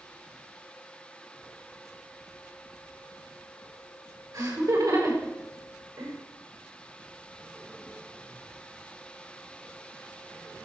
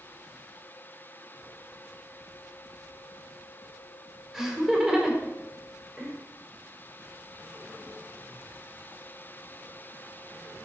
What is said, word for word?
(no speech)